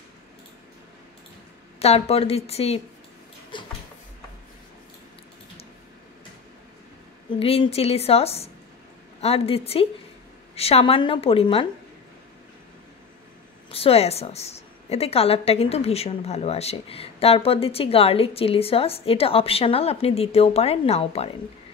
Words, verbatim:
তারপর দিচ্ছি green chilli sauce আর দিচ্ছি সামান্য পরিমাণ সয়া সস, এতে কালারটা কিন্তু ভীষণ ভালো আসে। তারপর দিচ্ছি গার্লিক চিলি সস, এটা অপশনাল, আপনি দিতেও পারেন নাও পারেন।